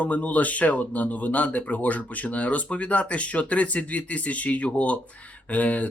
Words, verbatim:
Минула ще одна новина, де Пригожин починає розповідати, що тридцять дві тисячі його е,